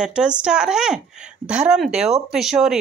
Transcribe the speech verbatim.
star हैं धर्मदेव पिशोरी